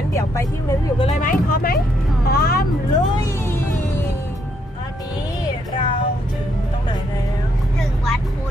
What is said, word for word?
เดี๋ยวไปที่โรงเรียนวิวกันเลยไหมพร้อมไหมพร้อมลุยตอนนี้เราถึงตรงไหนแล้วถึงวัดพุ